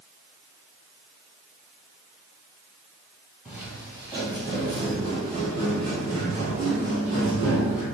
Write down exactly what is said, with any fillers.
(no speech)